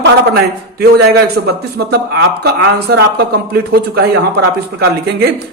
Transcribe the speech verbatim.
पढ़ा पढ़ना है तो ये हो जाएगा एक सौ बत्तीस। मतलब आपका आंसर आपका कंप्लीट हो चुका है। यहां पर आप इस प्रकार लिखेंगे